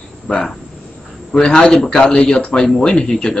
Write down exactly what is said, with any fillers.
bà rồi hai giờ bạc lấy giờ thay muối này chừng